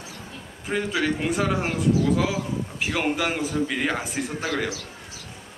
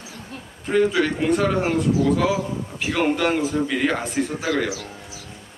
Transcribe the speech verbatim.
프로젝트들이 공사를 하는 것을 보고서 비가 온다는 것을 미리 알 수 있었다 그래요.